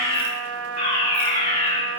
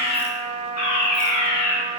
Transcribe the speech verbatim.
(no speech)